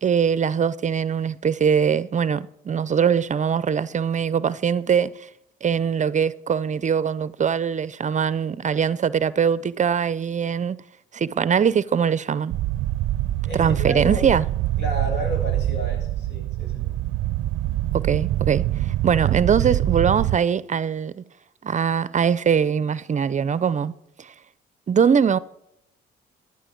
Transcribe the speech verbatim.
Eh, las dos tienen una especie de, bueno, nosotros le llamamos relación médico-paciente, en lo que es cognitivo-conductual le llaman alianza terapéutica y en psicoanálisis, ¿cómo le llaman? Eh, Transferencia. claro, claro, algo parecido a eso, sí, sí, sí. Ok, ok. Bueno, entonces volvamos ahí al, a, a ese imaginario, ¿no? Como, ¿dónde me